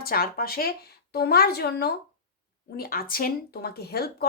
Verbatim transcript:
চারপাশে তোমার জন্য উনি আছেন, তোমাকে হেল্প